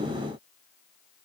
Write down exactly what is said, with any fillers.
(no speech)